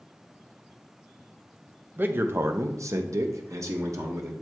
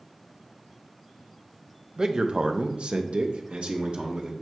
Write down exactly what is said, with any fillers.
"Beg your pardon," said Dick, as he went on with